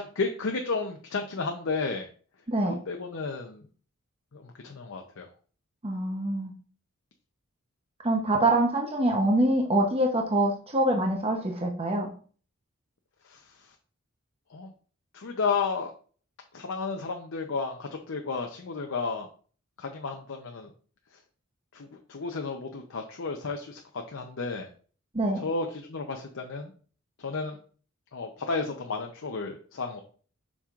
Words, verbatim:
그 그게 좀 귀찮기는 한데 그거 네. 빼고는 너무 괜찮은 것 같아요. 아. 그럼 바다랑 산 중에 어느 어디에서 더 추억을 많이 쌓을 수 있을까요? 어 둘 다 사랑하는 사람들과 가족들과 친구들과 가기만 한다면은 두, 두 곳에서 모두 다 추억을 쌓을 수 있을 것 같긴 한데 네. 저 기준으로 봤을 때는 저는 어, 바다에서 더 많은 추억을 쌓은 것